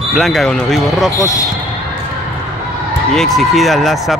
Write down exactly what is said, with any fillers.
Blanca con los vivos rojos. Y exigidas las